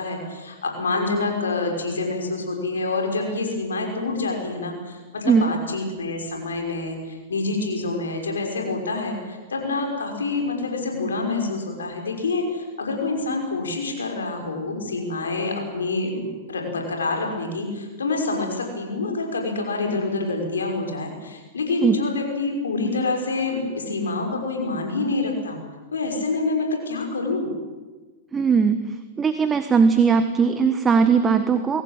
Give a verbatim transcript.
है, अपमानजनक अ, चीज़ें महसूस होती है और जब ये सीमाएँ टूट जाती है ना, मतलब हुँ, बातचीत में, समय में, निजी चीज़ों में, जब ऐसे होता है, तब ना काफ़ी मतलब ऐसे बुरा महसूस होता है। देखिए, अगर कोई इंसान कोशिश कर रहा हो सीमाएँ अपनी र बरकरार रखने की, तो मैं समझ सकती हूँ अगर कभी-कभार इधर-उधर गलतियाँ हो जाए। लेकिन जी। जो व्यक्ति पूरी तरह से सीमाओं का कोई मान ही नहीं रखता, तो ऐसे में मैं मतलब क्या करूँ? हुँ। देखिए, मैं समझी आपकी इन सारी बातों को